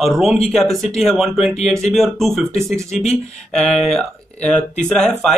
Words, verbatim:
और रोम की कैपेसिटी है वन ट्वेंटी एट जीबी और टू फिफ्टी सिक्स जीबी। तीसरा है फाइव